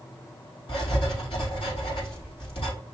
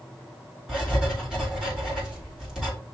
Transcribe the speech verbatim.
(no speech)